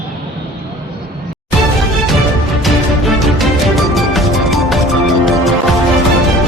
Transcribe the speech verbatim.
(no speech)